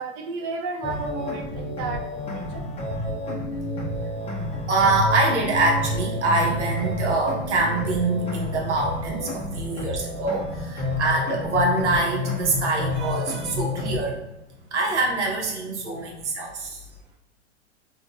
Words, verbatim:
Uh, did you ever have a moment like that in nature? Uh, I did actually. I went uh, camping in the mountains a few years ago, and one night the sky was so clear. I have never seen so many stars.